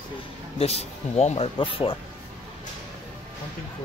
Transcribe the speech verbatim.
this Walmart before.